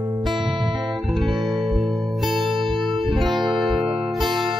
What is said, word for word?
(no speech)